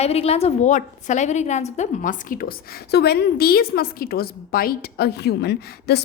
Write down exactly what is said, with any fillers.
salivary glands of what? Salivary glands of the mosquitoes. So when these mosquitoes bite a human, the